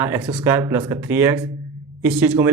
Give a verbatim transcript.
x square plus का three x, इस चीज़ को